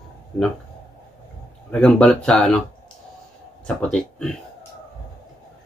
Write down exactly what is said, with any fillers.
no? Talagang balat sa ano, sa puti.